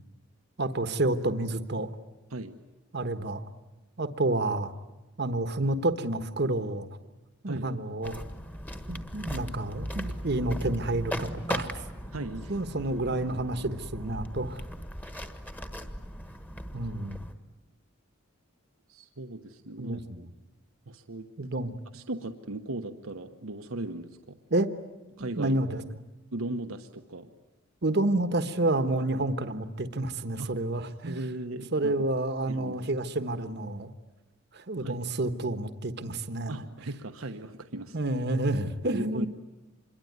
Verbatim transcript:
あと塩と水とはい。あれば、あとは、あの、踏む時の袋を、はい。あの、なんか、いいの手に入るかとか、はい。そそのぐらいの話ですよね。あと、うん、そうですね。うどん。ですね。あ、そういっうたとこ。出どん。汁とかって向こうだったらどうされるんですか？え海外行って。何をですか？うどんの出汁とか。うどんの出汁はもう日本から持っていきますね、あ、それは。それで、それあ、は、あの、えー東丸のうどんはい。スープを持っていきますあ、ね。あれか。はい、わかりまえす。ええ